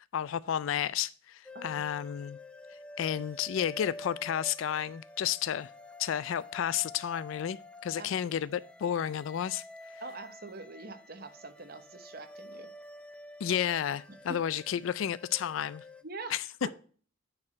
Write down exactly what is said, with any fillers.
I'll hop on that um, and, yeah, get a podcast going just to, to help pass the time, really, because it can get a bit boring otherwise. Oh, absolutely. You have to have something else distracting you. Yeah, otherwise you keep looking at the time. Yeah.